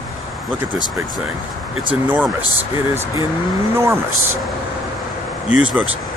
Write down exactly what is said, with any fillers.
Look at this big thing. It's enormous. It is enormous. Used books.